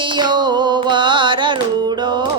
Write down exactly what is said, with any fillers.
યો વાર રૂડો